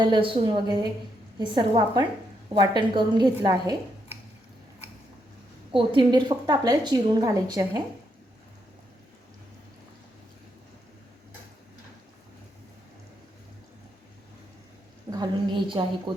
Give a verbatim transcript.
लसूण वगैरे हे सर्व आपण वाटण करून घेतलं आहे. कोथिंबीर फक्त आपल्याला चिरून घालायची आहे. घालून घ्यायची आहे कोथिंबीर.